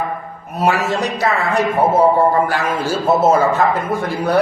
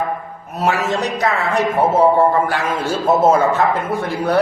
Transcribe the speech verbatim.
มันยังไม่กล้าให้ผบ.กองกำลังหรือผบ.เหล่าทัพเป็นมุสลิมเลย